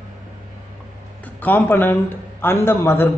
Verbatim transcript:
the component and the motherboard.